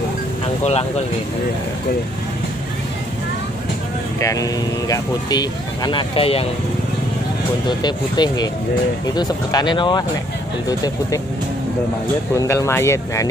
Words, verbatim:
Angkul-angkul gitu. Iya, angkul. Dan nggak putih, kan ada yang buntutnya putih gitu. Yeah. Itu sebutannya apa Mas nek? Buntutnya putih. Buntel mayit. Buntel mayit. Nah,